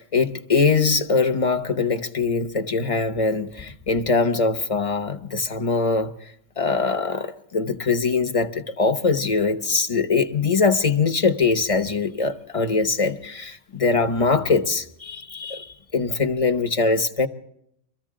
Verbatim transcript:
It is a remarkable experience that you have, and in terms of uh, the summer, uh, the, the cuisines that it offers you, it's it, these are signature tastes, as you uh, earlier said. There are markets in Finland which are especially